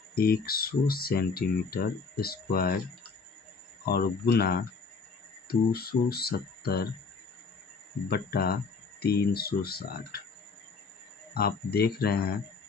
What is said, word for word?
एक सौ centimetre square और गुना दो सौ सत्तर बटा तीन सौ साठ। आप देख रहे हैं